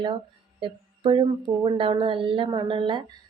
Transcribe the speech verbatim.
എപ്പോഴും പൂവുണ്ടാവുന്ന നല്ല മണമുള്ള